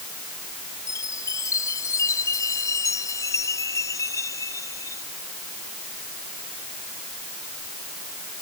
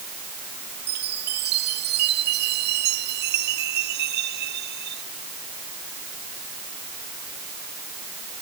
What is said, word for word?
(no speech)